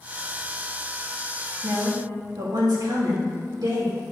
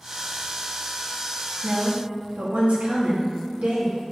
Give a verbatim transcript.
No, but one's coming, babe.